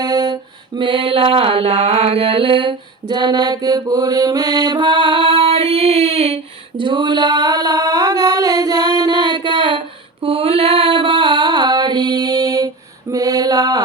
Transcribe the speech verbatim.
मेला लागल जनकपुर में भारी, झूला लागल जनक फूलबाड़ी। मेला